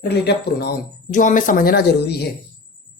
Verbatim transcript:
Relative pronoun जो हमें समझना जरूरी है।